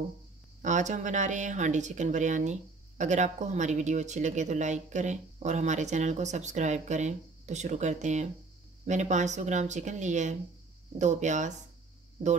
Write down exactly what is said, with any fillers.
आज हम बना रहे हैं हांडी चिकन बिरयानी। अगर आपको हमारी वीडियो अच्छी लगे तो लाइक करें और हमारे चैनल को सब्सक्राइब करें। तो शुरू करते हैं। मैंने पाँच सौ ग्राम चिकन लिया है, दो प्याज, दो